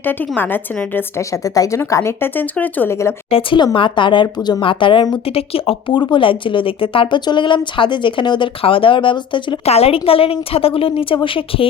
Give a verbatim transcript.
এটা ঠিক মানাচ্ছে না ড্রেসটার সাথে, তাই জন্য কানেরটা চেঞ্জ করে চলে গেলাম। এটা ছিল মা তারার পুজো। মা তারার মূর্তিটা কি অপূর্ব লাগছিল দেখতে। তারপর চলে গেলাম ছাদে, যেখানে ওদের খাওয়া দাওয়ার ব্যবস্থা ছিল। কালারিং কালারিং ছাতাগুলোর নিচে বসে খেয়ে